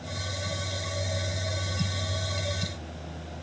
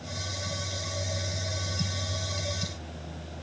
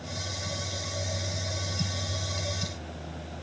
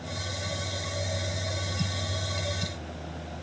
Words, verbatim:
(no speech)